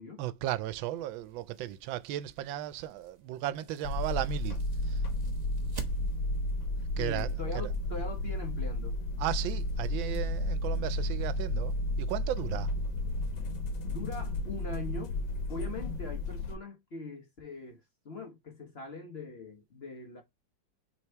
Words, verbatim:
tío. Oh, claro, eso, lo, lo que te he dicho. Aquí en España se- vulgarmente se llamaba la mili, que Y era, que todavía, lo- era- todavía lo siguen empleando. Ah, sí, allí en Colombia se sigue haciendo. ¿Y cuánto dura? Dura un año. Obviamente hay personas que se suman, que se salen de, de la,